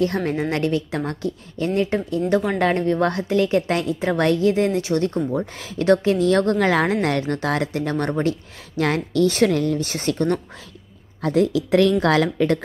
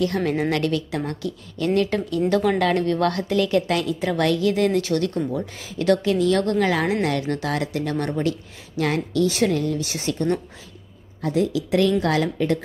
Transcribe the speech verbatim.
ഇഹം എന്ന നടി വ്യക്തമാക്കി. എന്നിട്ടും എന്തുകൊണ്ടാണ് വിവാഹത്തിലേക്ക് എത്താൻ ഇത്ര വൈകിയത് എന്ന് ചോദിക്കുമ്പോൾ ഇതൊക്കെ നിയോഗങ്ങളാണെന്നായിരുന്നു താരത്തിന്റെ മറുപടി. ഞാൻ ഈശ്വരനിൽ വിശ്വസിക്കുന്നു. അത് ഇത്രയും കാലം എടുക്കും